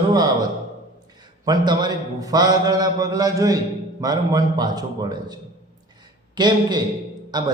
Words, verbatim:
આવત, પણ તમારી ગુફા આગળના પગલાં જોઈ મારું મન પાછું પડે છે. કેમ કે આ